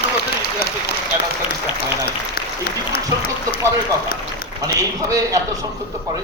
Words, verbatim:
এই বিপুল সংখ্যক তো পরের কথা, মানে এইভাবে এত সংখ্যক তো পরে